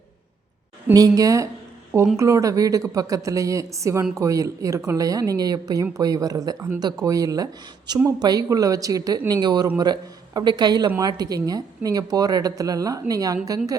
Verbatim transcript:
நீங்கள் உங்களோட வீடுக்கு பக்கத்துலேயே சிவன் கோயில் இருக்கும் இல்லையா, நீங்கள் எப்பயும் போய் வர்றது, அந்த கோயிலில் சும்மா பைக்குள்ளே வச்சுக்கிட்டு நீங்கள் ஒரு முறை அப்படியே கையில் மாட்டிக்கிங்க. நீங்கள் போகிற இடத்துலலாம் நீங்கள் அங்கங்கே